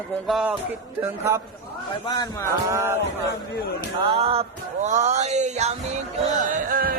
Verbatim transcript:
ผมก็คิดถึงครับไปบ้านมาครับโอ้ยอย่ามีเจ้